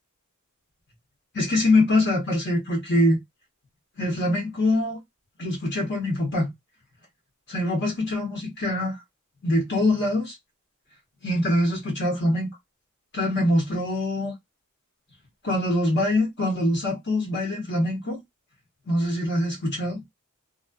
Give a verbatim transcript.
Es que sí me pasa, parce, porque el flamenco lo escuché por mi papá. O sea, mi papá escuchaba música de todos lados y entre eso escuchaba flamenco. Entonces me mostró cuando los bailen, cuando los sapos bailen flamenco. No sé si lo has escuchado.